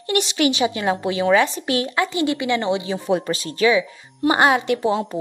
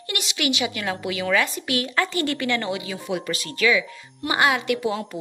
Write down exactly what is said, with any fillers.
ini-screenshot nyo lang po yung recipe at hindi pinanood yung full procedure. Maarte po ang